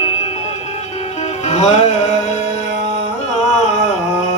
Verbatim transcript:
है